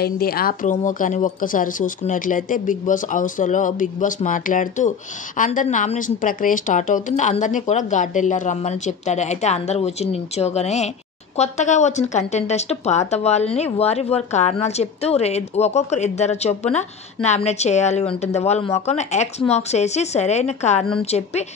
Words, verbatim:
అయింది ఆ ప్రోమో కానీ ఒక్కసారి చూసుకున్నట్లయితే బిగ్ బాస్ హౌస్లో బిగ్ బాస్ మాట్లాడుతూ అందరి నామినేషన్ ప్రక్రియ స్టార్ట్ అవుతుంది, అందరినీ కూడా గార్డెన్లో రమ్మని చెప్తాడు. అయితే అందరూ వచ్చి నించోగానే కొత్తగా వచ్చిన కంటెంటెస్ట్ పాత వాళ్ళని వారి వారి కారణాలు చెప్తూ ఒక్కొక్కరు ఇద్దరు చొప్పున నామినేట్ చేయాలి ఉంటుంది. వాళ్ళ మొక్కను ఎక్స్ మార్క్స్ వేసి సరైన కారణం చెప్పి